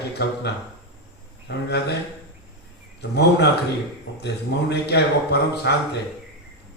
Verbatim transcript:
कल्पना समझ में आता है। तो मौन आखिरी उपदेश, मौन है क्या है? वो परम शांत है।